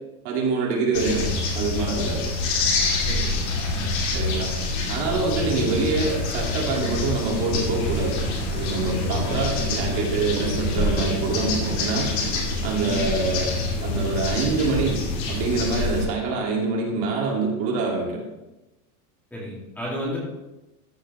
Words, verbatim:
பதிமூணு டிகிரி வரைக்கும் அதுக்கு மேலே வராது. சரிங்களா? ஆனாலும் வந்து நீங்கள் வெளியே சட்டை பேண்ட் மட்டும் நம்ம போட்டு போகக்கூடாது. நம்ம ப்ராப்பராக ஜாக்கெட்டு ரெஸ்பெக்டர் மாதிரி போட்டோம் அப்படின்னா அந்த அந்த ஒரு ஐந்து மணி அப்படிங்கிற மாதிரி அந்த சாயங்காலம் ஐந்து மணிக்கு மேலே வந்து குளிர ஆரம்பிக்கும். சரி. அது வந்து